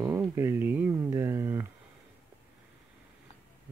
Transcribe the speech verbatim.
Oh, qué linda.